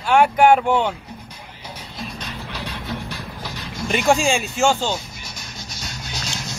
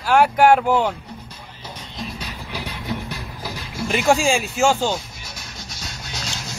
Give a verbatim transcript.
a carbón. Ricos y deliciosos.